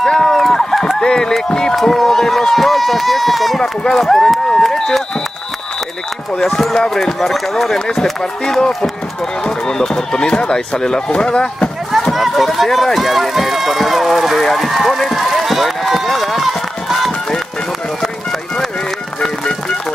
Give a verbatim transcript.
Del equipo de los Colts, así es que con una jugada por el lado derecho, el equipo de azul abre el marcador en este partido. Fue un corredor, segunda oportunidad, ahí sale la jugada, va por tierra, ya viene el corredor de Avispones, buena jugada de este número treinta y nueve del equipo